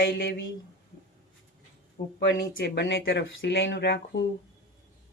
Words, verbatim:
લેવી, ઉપર નીચે બંને તરફ સિલાઈનું રાખવું।